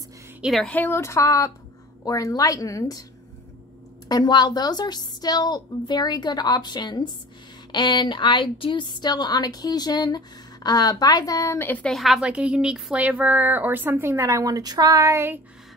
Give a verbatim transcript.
either Halo Top or Enlightened. And while those are still very good options, and I do still on occasion uh, buy them if they have like a unique flavor or something that I want to try,